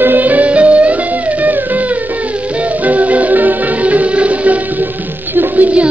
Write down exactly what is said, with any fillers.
छुप जा